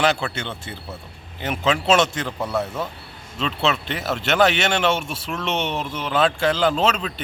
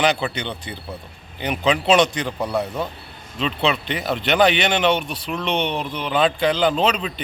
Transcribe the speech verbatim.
ಜನ ಕೊಟ್ಟಿರೋ ತೀರ್ಪು ಅದು, ಏನು ಕೊಂಡ್ಕೊಳ್ಳೋ ತೀರ್ಪಲ್ಲ ಇದು. ದುಡ್ಡು ಕೊಟ್ಟು ಅವ್ರ ಜನ ಏನೇನು ಅವ್ರದ್ದು ಸುಳ್ಳು ಅವ್ರದ್ದು ನಾಟಕ ಎಲ್ಲ ನೋಡಿಬಿಟ್ಟು